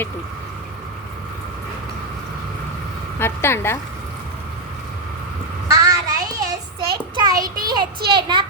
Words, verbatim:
అర్థండా? Are I S H I T H A నా